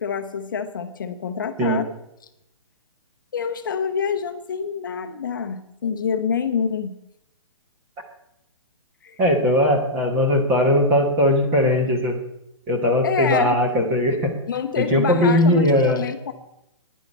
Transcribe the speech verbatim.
pela associação que tinha me contratado. Sim. E eu estava viajando sem nada, sem dinheiro nenhum. É, então a, a nossa história não tá tão diferente. Eu, eu tava é, sem barraca. Assim. Não teve eu tinha um barraca, pouquinho de dinheiro.